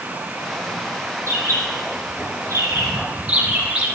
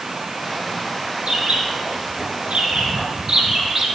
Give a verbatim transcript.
(no speech)